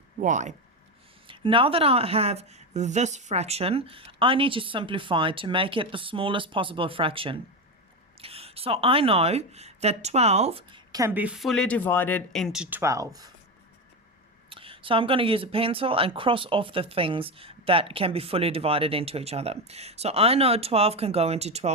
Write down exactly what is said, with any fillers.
y. Now that I have this fraction, I need to simplify to make it the smallest possible fraction. So I know that twelve can be fully divided into twelve. So I'm going to use a pencil and cross off the things that can be fully divided into each other. So I know twelve can go into twelve